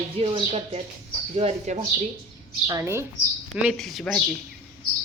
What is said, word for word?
जेवण करतात ज्वारीच्या भाकरी आणि मेथीची भाजी.